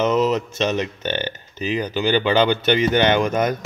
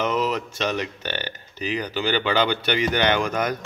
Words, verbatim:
ओ अच्छा लगता है। ठीक है, तो मेरा बड़ा बच्चा भी इधर आया हुआ था आज।